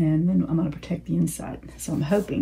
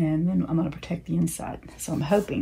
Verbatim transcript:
And then I'm going to protect the inside. So I'm hoping